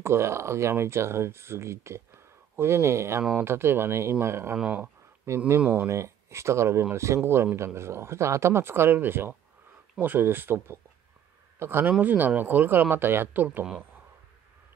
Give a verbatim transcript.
諦めちゃうすぎて。これでね、あの、例えばね、今、あの、メモをね、下から上までせんこぐらい見たんですよ。そしたら頭疲れるでしょ。もうそれでストップ。金持ちになるのはこれからまたやっとると思う。